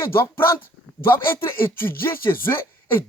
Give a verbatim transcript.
ils doivent prendre, doivent être étudiés chez eux et